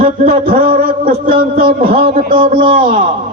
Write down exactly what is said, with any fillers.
थरारक कुस्त्यांचा महामुकाबला